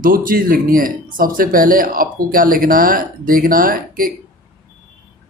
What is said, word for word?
दो चीज़ लिखनी है। सबसे पहले आपको क्या लिखना है, देखना है कि